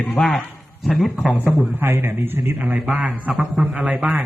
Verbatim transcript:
เห็นว่าชนิดของสมุนไพรเนี่ยมีชนิดอะไรบ้างสรรพคุณอะไรบ้าง